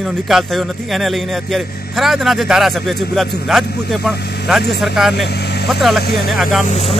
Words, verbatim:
નિકાલ થયો નથી એને લઈને અત્યારે થરાદના જે ધારાસભ્ય છે ગુલાબસિંહ રાજપૂતે પણ રાજ્ય સરકારને પત્ર લખી અને આ ગામની